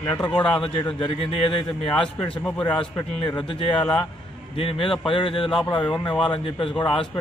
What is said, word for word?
Letter కూడా అందజేయడం జరిగింది. ఏదైతే మీ హాస్పిటల్ సింహపురి హాస్పిటల్ని రద్దు చేయాలా, దీని మీద పదిహేడు తేదీ లోపల వివరణ ఇవ్వాలని చెప్పేసి కూడా హాస్పిటల్